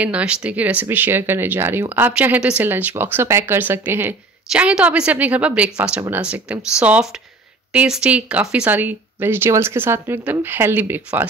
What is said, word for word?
नाश्ते की recipe share करने जा रही हूँ। आप चाहें तो इसे लंच बॉक्स में पैक कर सकते हैं, चाहें तो आप इसे अपने घर पर ब्रेकफास्ट में बना सकते हैं। सॉफ्ट, टेस्टी, काफ़ी सारी वेजिटेबल्स के साथ में एकदम हेल्दी ब्रेकफास्ट।